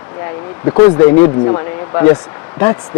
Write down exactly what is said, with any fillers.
Yeah, you need because they need me. Someone in your back. Yes, that's the